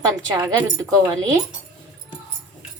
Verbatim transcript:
పల్చగా రుద్దుకోవాలి.